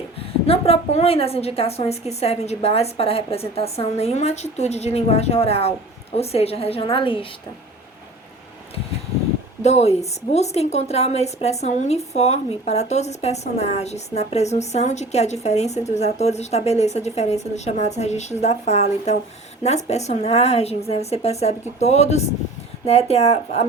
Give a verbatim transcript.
Não propõe nas indicações que servem de base para a representação nenhuma atitude de linguagem oral, ou seja, regionalista. dois. Busca encontrar uma expressão uniforme para todos os personagens, na presunção de que a diferença entre os atores estabeleça a diferença dos chamados registros da fala. Então, nas personagens, né, você percebe que todos, né, têm a, a